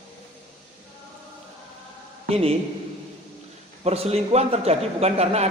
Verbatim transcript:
Ini perselingkuhan terjadi bukan karena